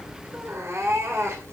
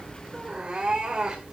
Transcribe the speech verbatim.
(no speech)